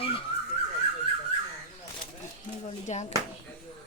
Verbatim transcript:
జాగ్రత్త